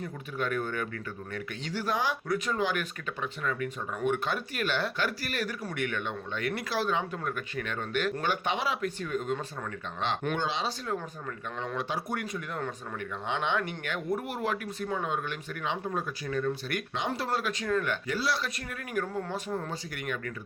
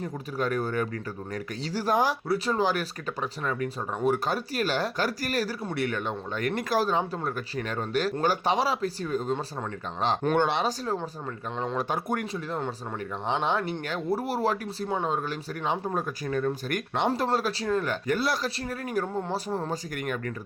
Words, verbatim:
கொடுத்திருக்காரு இவரு அப்படின்றது ஒண்ணு இருக்கு. இதுதான் ஸ்பிரிச்சுவல் வாரியர்ஸ் கிட்ட பிரச்சனை அப்படின்னு சொல்றாங்க. ஒரு கருத்தியல கருத்தியல எதிர்க்க முடியல உங்களை. என்னைக்காவது நாம் தமிழர் கட்சியினர் வந்து உங்களை தவறா பேசி விமர்சனம் பண்ணிருக்காங்களா? உங்களோட அரசியல விமர்சனம் பண்ணிருக்காங்களா? உங்களை தற்கூரின்னு சொல்லி தான் விமர்சனம் பண்ணிருக்காங்க. ஆனா நீங்க ஒரு ஒரு வாட்டியும் சீமான் அவர்களையும் சரி, நாம் தமிழர் கட்சியினரும் சரி, நாம் தமிழர் கட்சியினரும் இல்ல எல்லா கட்சியினரையும் நீங்க ரொம்ப மோசமா விமர்சிக்கிறீங்க அப்படின்றது